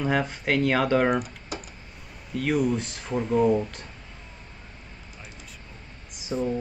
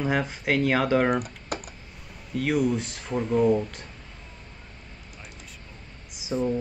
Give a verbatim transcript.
have any other use for gold. So